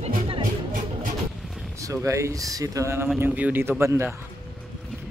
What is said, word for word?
So guys, ito na naman yung view dito banda.